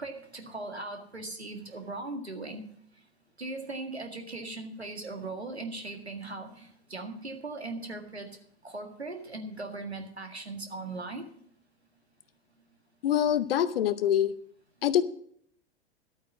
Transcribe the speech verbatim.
quick to call out perceived wrongdoing. Do you think education plays a role in shaping how young people interpret corporate and government actions online? Well, definitely. Education